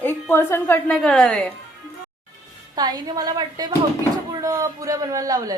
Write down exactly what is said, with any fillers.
एक percent cut नाही करणार आहे. ताईने मला वाटते भावकीच्या पूर्ण पुऱ्या बनवायला लावल्या.